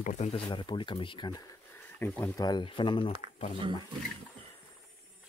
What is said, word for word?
importantes de la República Mexicana en cuanto al fenómeno paranormal.